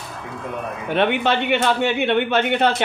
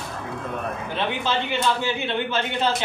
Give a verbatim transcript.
रवि पाजी के साथ में रवि पाजी के साथ